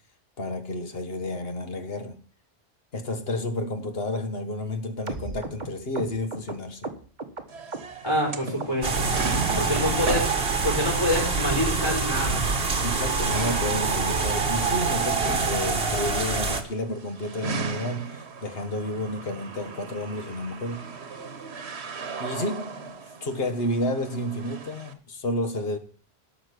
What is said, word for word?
para que les ayude a ganar la guerra. Estas tres supercomputadoras en algún momento entran en contacto entre sí y deciden fusionarse. Ah, por supuesto. Porque no puedes, porque no puedes malicitar nada. Exacto, no puedes malicitar. Tranquila por completo la humanidad, dejando vivo únicamente a cuatro hombres y una mujer. Y sí, su creatividad es infinita, solo se